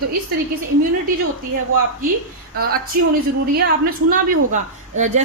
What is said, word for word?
तो इस तरीके से इम्यूनिटी जो होती है वो आपकी अच्छी होनी जरूरी है। आपने सुना भी होगा, जैसे